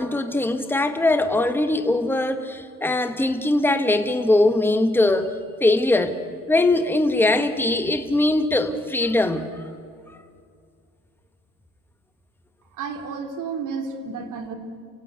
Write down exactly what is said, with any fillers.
to things that were already over, uh, thinking that letting go meant uh, failure, when in reality it meant uh, freedom. I also missed the conversation